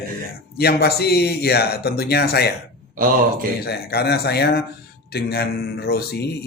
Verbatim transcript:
Yang pasti ya tentunya saya. Oh, oke. Okay. Saya karena saya dengan Rosie